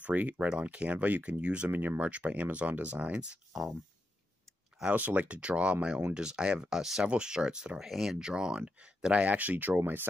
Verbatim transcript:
free right on Canva. You can use them in your Merch by Amazon designs. Um, I also like to draw my own. Des I have uh, several shirts that are hand drawn that I actually draw myself.